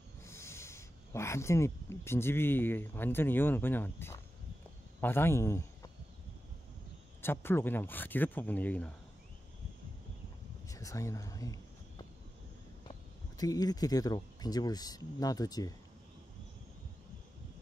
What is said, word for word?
완전히 빈집이 완전히 이거는 그냥 마당이 자풀로 그냥 확 뒤덮어보네 여기는. 세상에나 어떻게 이렇게 되도록 빈집을 놔뒀지.